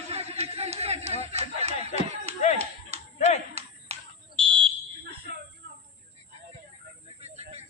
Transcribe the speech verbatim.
Hey!